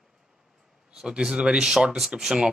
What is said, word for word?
So this is a very short description of